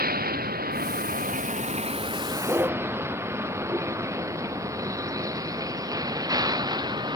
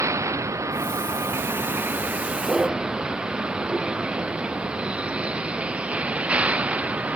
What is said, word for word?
(no speech)